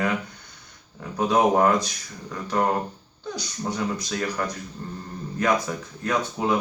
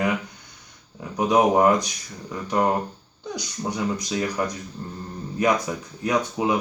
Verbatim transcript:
podołać, to też możemy przyjechać. Jacek, Jacku